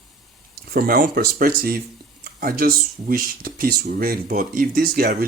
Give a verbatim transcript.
from my own perspective, I just wish the peace will reign. But if this guy really